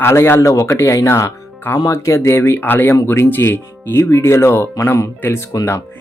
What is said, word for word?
ఆలయాల్లో ఒకటి అయిన కామాఖ్యాదేవి ఆలయం గురించి ఈ వీడియోలో మనం తెలుసుకుందాం.